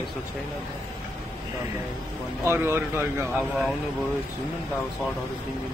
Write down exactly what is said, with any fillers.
यसो छैन त। अरू अरू अब आउनुभयो सुन्नु नि त अब सर्टहरू किनिदिनु